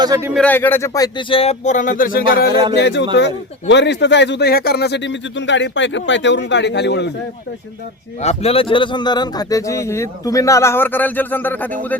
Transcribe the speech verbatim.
त्यासाठी मी रायगडाच्या पायथ्याच्या पोरांना दर्शन करायला न्यायचं होतं, वर नुसतं जायचं होतं. ह्या कारणासाठी मी तिथून गाडी पायथ्यावरून गाडी खाली वळवली. आपल्याला जलसंधारण खात्याची ही तुम्ही नाला हवार करायला जलसंधारण खाते उद्या